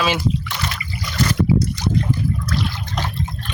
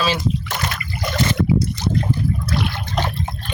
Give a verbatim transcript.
namin.